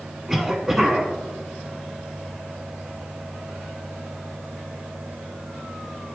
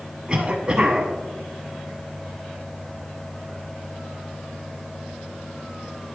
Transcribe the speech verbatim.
(no speech)